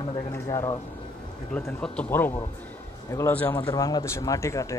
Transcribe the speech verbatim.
দেখেন এই যে আরো এগুলো দেন কত বড় বড়, এগুলো যে আমাদের বাংলাদেশে মাটি কাটে